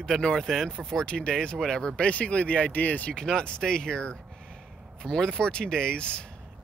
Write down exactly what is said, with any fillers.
the North End for fourteen days or whatever. Basically, the idea is you cannot stay here for more than fourteen days